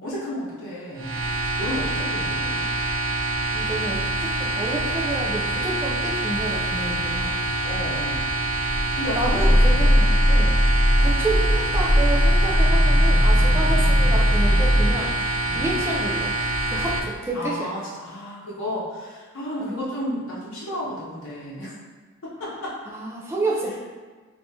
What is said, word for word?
어색하면 어떡해. 너는 어떻게 해? 이거는 어색하더라도 무조건 뜯긴 거 같네요. 어. 근데 나도 어색했는데 대충 뜯는다고 생각을 하면은 아 수고하셨습니다 보내고 그냥 리액션 눌러. 그 하트 그 뜻이야. 아 진짜 아 그거 아 그거 좀 나 좀 싫어하거든 근데. 아 성의 없어.